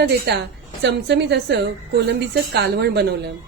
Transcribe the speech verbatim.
देता चमचमीत असं कोलंबीचं कालवण बनवलं.